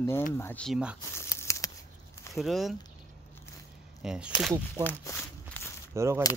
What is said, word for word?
맨 마지막 틀은 예, 수국과 여러가지